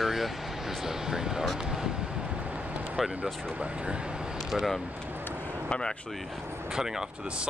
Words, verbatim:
area. Here's the grain tower. Quite industrial back here. But um, I'm actually cutting off to the side.